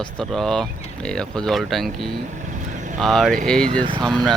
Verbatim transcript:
রাস্তাটা, এই দেখো জল ট্যাঙ্কি, আর এই যে সামনে